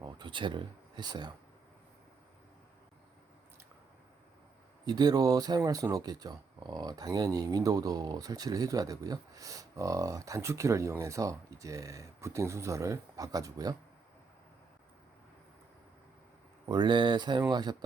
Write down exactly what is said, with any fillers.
어, 교체를 했어요. 이대로 사용할 수는 없겠죠. 어, 당연히 윈도우도 설치를 해줘야 되고요. 어, 단축키를 이용해서 이제 부팅 순서를 바꿔주고요. 원래 사용하셨던